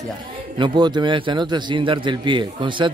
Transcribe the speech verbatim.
No puedo terminar esta nota sin darte el pie. Con